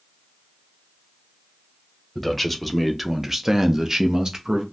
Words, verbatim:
The Duchess was made to understand that she must prove